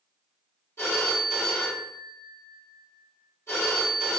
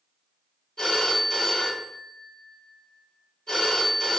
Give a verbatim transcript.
(no speech)